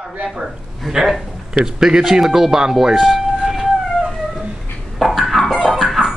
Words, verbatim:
Rapper. Okay. Okay, it's Big Itchy and the Gold Bond Boys.